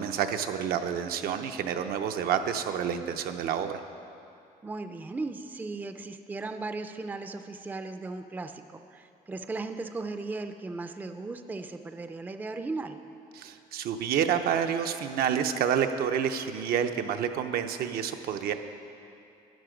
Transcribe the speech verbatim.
mensaje sobre la redención y generó nuevos debates sobre la intención de la obra. Muy bien, y si existieran varios finales oficiales de un clásico, ¿crees que la gente escogería el que más le guste y se perdería la idea original? Si hubiera varios finales, cada lector elegiría el que más le convence y eso podría